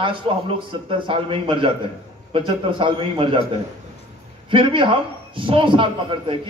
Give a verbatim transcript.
आज तो हम लोग सत्तर साल में ही मर जाते हैं, पचहत्तर साल में ही मर जाते हैं, फिर भी हम सौ साल पकड़ते हैं कि